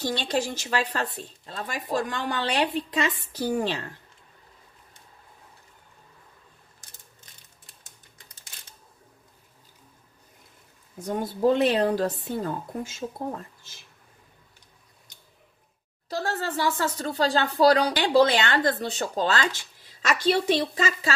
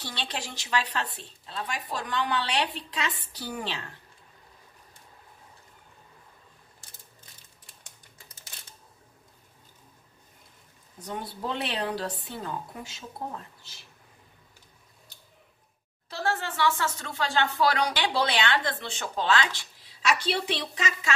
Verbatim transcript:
casquinha que a gente vai fazer. Ela vai formar uma leve casquinha. Nós vamos boleando assim, ó, com chocolate. Todas as nossas trufas já foram, né, boleadas no chocolate. Aqui eu tenho cacau.